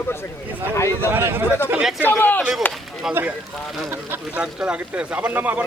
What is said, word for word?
আবার নাম আবার